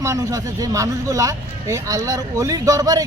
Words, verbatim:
মানুষ আছে যে মানুষগুলা এই আল্লাহর ওলির দরবারে